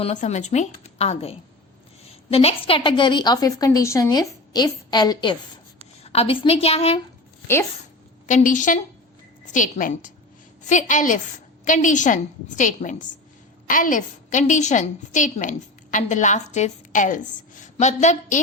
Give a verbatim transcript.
दोनों समझ में आ गए। The next category of if condition is if L if. अब इसमें क्या है, इफ कंडीशन स्टेटमेंट, फिर L if condition statements, L if condition statements and the last is else. मतलब एक